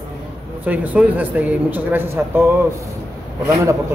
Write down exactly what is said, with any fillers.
Soy Jesús, este, y muchas gracias a todos por darme la oportunidad.